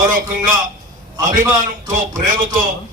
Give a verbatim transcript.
పూర్వకంగా అభిమానంతో ప్రేమతో